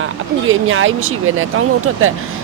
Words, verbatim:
အပူတွေအများကြီးမရှိဘဲနဲ့ကောင်းကောင်းထွက်သက်